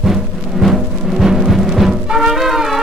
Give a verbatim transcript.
(no speech)